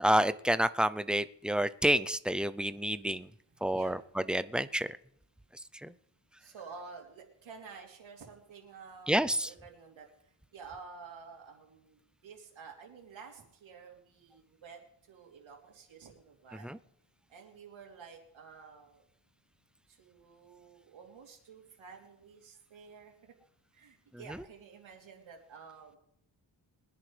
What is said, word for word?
Uh, it can accommodate your things that you'll be needing for for the adventure. That's true. So, uh, le- can I share something um, Yes. regarding on that? Yeah, uh, um, this, uh, I mean, last year we went to Ilocos using the Mm-hmm. van, and we were like uh, two, almost two families there. Yeah, Mm-hmm. can you imagine that? Um,